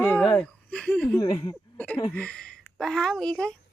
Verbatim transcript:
เฮ้ยไปหาอีกเฮ้ย